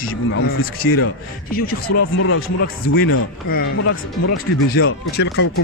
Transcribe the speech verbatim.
تيجيبوا معاهم فلوس كثيره، تيجيو تيخسروها في مراكش، مراكش زوينه، مراكش مراكش البهجه وتيلقاوكم